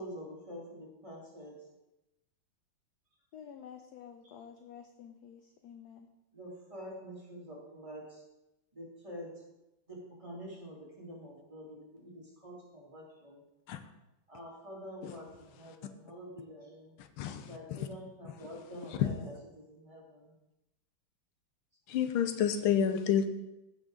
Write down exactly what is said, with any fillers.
of fulfilling perfect. Through the mercy of God, rest in peace. Amen. The five mysteries of light. The third, the proclamation of the kingdom of God with, with its cult conversion. Our Father who art in heaven, hallowed be thy name. Thy kingdom come, thy will be done on earth as it is in heaven. Give us this day our daily